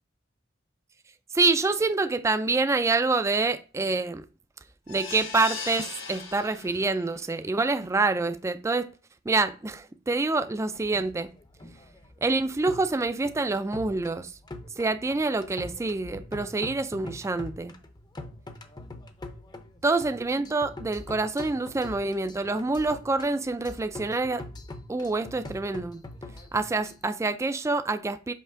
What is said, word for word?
Sí, yo siento que también hay algo de, eh, de qué partes está refiriéndose. Igual es raro este, todo es- Mira, te digo lo siguiente. El influjo se manifiesta en los muslos. Se atiene a lo que le sigue. Proseguir es humillante. Todo sentimiento del corazón induce el movimiento. Los muslos corren sin reflexionar. Uh, esto es tremendo. Hacia, hacia aquello a que aspira